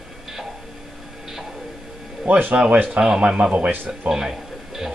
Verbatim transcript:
Why should I waste time when my mother wastes it for me?